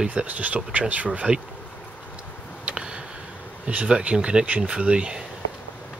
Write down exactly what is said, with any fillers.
I believe that's to stop the transfer of heat. There's a vacuum connection for the